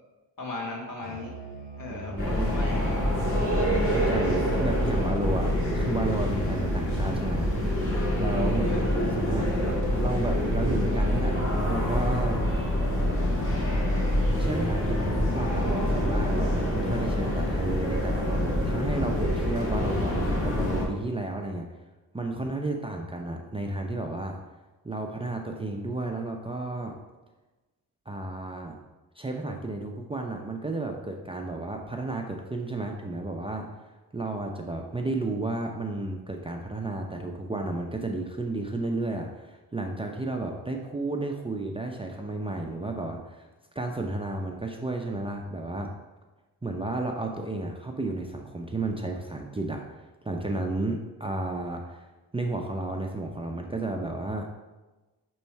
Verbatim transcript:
ประมาณนั้นประมาณนี้เออแล้วคนรู้ว่าอย่างไรนึกถึงมาลัวคือมาลัวเป็นการต่างชาติใช่ไหมแล้วเราแบบเราอยู่ด้วยกันนั่นแหละแล้วก็เช่นของที่บ้านเราจะมาไม่ได้เชื่อแต่ทะเลแต่ทำให้เราเชื่อว่าเราแบบประมาณปีที่แล้วอะไรเงี้ยมันค่อนข้างที่จะต่างกันอะในทางที่แบบว่าเราพัฒนาตัวเองด้วยแล้วเราก็อ่าใช้ภาษาอังกฤษในทุกๆวันอ่ะมันก็จะแบบเกิดการแบบว่าพัฒนาเกิดขึ้นใช่ไหมถึงแม้แบบว่าเราอาจจะแบบไม่ได้รู้ว่ามันเกิดการพัฒนาแต่ทุกๆวันอ่ะมันก็จะดีขึ้นดีขึ้นเรื่อยๆอ่ะหลังจากที่เราแบบได้พูดได้คุยได้ใช้คำใหม่ๆหรือว่าแบบการสนทนามันก็ช่วยใช่ไหมล่ะแบบว่าเหมือนว่าเราเอาตัวเองอ่ะเข้าไปอยู่ในสังคมที่มันใช้ภาษาอังกฤษอ่ะหลังจากนั้นอ่าในหัวของเราในสมองของเรามันก็จะแบบว่า